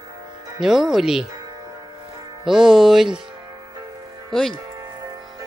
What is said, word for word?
No, Uli. Ul. Ul.